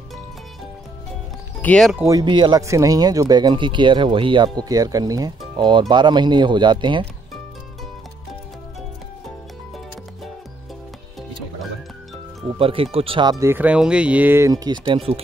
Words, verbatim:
Care कोई भी अलग से नहीं है, जो बैगन की केयर है वही आपको केयर करनी है। और बारह महीने ये हो जाते हैं। ऊपर के कुछ आप देख रहे होंगे, ये इनकी स्टेम सूखी